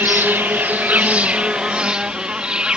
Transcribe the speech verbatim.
(no speech)